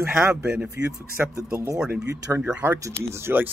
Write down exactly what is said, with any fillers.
you have been, if you've accepted the Lord and you turned your heart to Jesus, you're like,